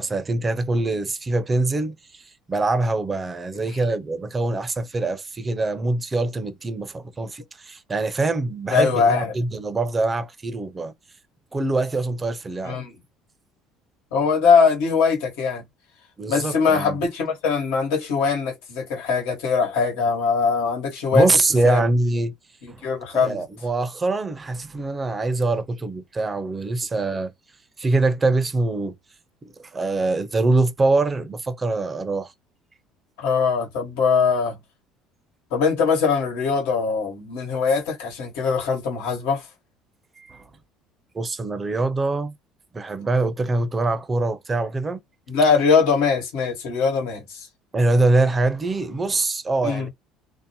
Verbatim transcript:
سنتين تلاتة كل فيفا بتنزل بلعبها وزي كده بكون احسن فرقه في كده مود في التيمت تيم بكون فيه. يعني فاهم، بحب ايوه اللعب عارف. جدا وبفضل العب كتير وكل وقتي اصلا طاير في اللعب. مم. هو ده دي هوايتك يعني. بس بالظبط ما يعني. حبيتش مثلا، ما عندكش هواية انك تذاكر حاجة، تقرا حاجة، ما عندكش هواية بص التلفزيون؟ يعني من كده دخلت. مؤخرا حسيت ان انا عايز اقرا كتب وبتاع ولسه في كده كتاب اسمه ذا رول اوف باور بفكر اروح. اه طب آه، طب انت مثلا الرياضة من هواياتك عشان كده دخلت محاسبة؟ بص انا الرياضه بحبها، قلت لك انا كنت بلعب كوره وبتاع وكده. لا رياضة ماس، ماس رياضة ماس. الرياضه اللي هي الحاجات دي، بص اه يعني